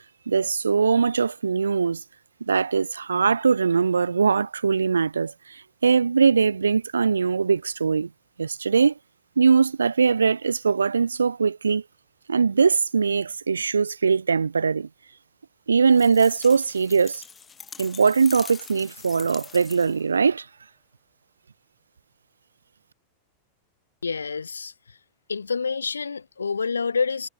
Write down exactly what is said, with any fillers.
There's so much of news that is hard to remember what truly matters. Every day brings a new big story. Yesterday, news that we have read is forgotten so quickly, and this makes issues feel temporary. Even when they're so serious, important topics need follow up regularly, right? Yes, information overloaded is